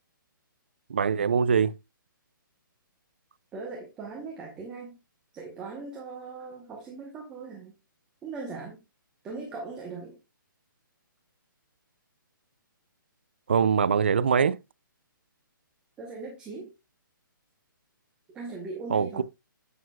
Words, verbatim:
Bạn dạy môn gì? Tớ dạy toán với cả tiếng Anh. Dạy toán cho học sinh bắt cóc thôi à. Cũng đơn giản. Tớ nghĩ cậu cũng dạy được. Ờ, mà bạn dạy lớp mấy? Tớ dạy lớp chín. Đang chuẩn bị ôn thi Ồ, cu- không?